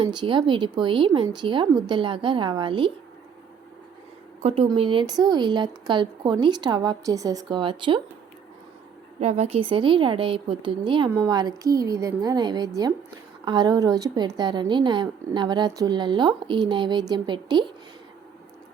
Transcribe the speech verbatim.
మంచిగా విడిపోయి మంచిగా ముద్దలాగా రావాలి. ఒక టూ మినిట్స్ ఇలా కలుపుకొని స్టవ్ ఆఫ్ చేసేసుకోవచ్చు. రవ్వ కేసరి రెడీ అయిపోతుంది. అమ్మవారికి ఈ విధంగా నైవేద్యం ఆరో రోజు పెడతారని నవరాత్రులలో ఈ నైవేద్యం పెట్టి